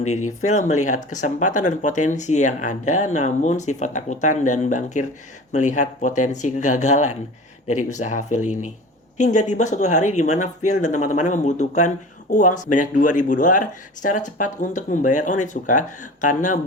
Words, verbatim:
diri. Phil melihat kesempatan dan potensi yang ada, namun sifat takutan dan bangkir melihat potensi kegagalan dari usaha Phil ini. Hingga tiba suatu hari di mana Phil dan teman-temannya membutuhkan uang sebanyak dua ribu dolar secara cepat untuk membayar Onitsuka karena